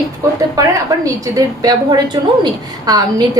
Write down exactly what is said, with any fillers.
করতে পারেন, আবার নিজেদের ব্যবহারের জন্য নিতে